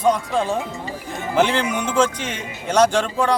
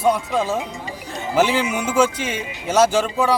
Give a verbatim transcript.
సంవత్సరాలు మళ్ళీ మేము ముందుకు వచ్చి ఇలా జరుపుకోవడం